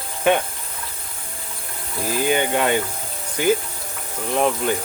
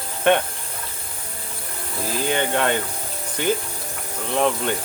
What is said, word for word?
Yeah, guys, see it? Lovely.